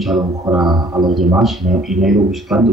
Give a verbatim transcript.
echado a lo mejor a, a los demás y me, y me he ido buscando